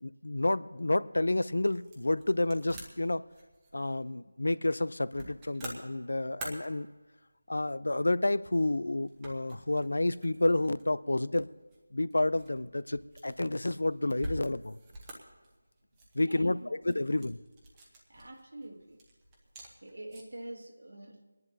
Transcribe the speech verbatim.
not not telling a single word to them, and just you know um, make yourself separated from them. And uh, and, and uh, the other type who uh, who are nice people, who talk positive, be part of them. That's it. I think this is what the life is all about. We cannot fight with everyone. Absolutely. It, it is, uh,